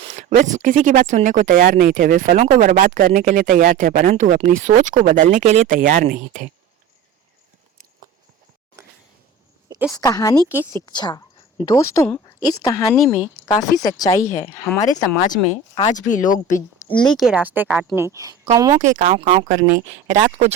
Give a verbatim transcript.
वे किसी की बात सुनने को तैयार नहीं थे। वे फलों को बर्बाद करने के लिए तैयार थे, परंतु अपनी सोच को बदलने के लिए तैयार नहीं थे। इस कहानी की शिक्षा। दोस्तों, इस कहानी में काफ़ी सच्चाई है। हमारे समाज में आज भी लोग बिजली के रास्ते काटने, कौवों के काँव काँव करने, रात को